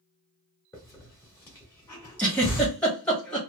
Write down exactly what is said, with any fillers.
(no speech)